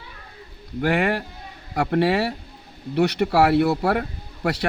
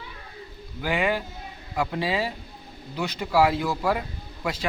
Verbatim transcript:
वह अपने दुष्ट कार्यों पर पश्चाताप